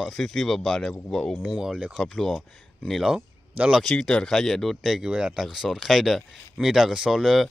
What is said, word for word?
sisi berbeda bukan umum oleh kaplu ni lo. Dah laki kita kerja dua tek kita tak kesor kerja, mita kesor le